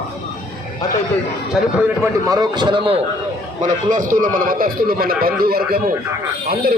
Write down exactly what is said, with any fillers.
అట్లయితే చనిపోయినటువంటి మరో క్షణము మన కులస్తులు, మన మతస్థులు, మన బంధువర్గము అందరూ